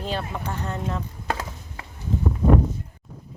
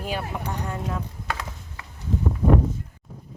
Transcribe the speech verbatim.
Hirap makahanap.